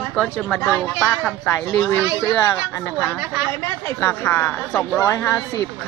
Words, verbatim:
ก็จะมาดูป้าคำใสรีวิวเสื้ออันนะคะราคาสองร้อยห้าสิบ